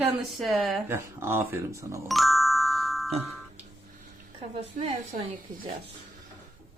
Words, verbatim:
Kanışı. Gel. Aferin sana oğlum. Hah. Kafasını en son yıkayacağız.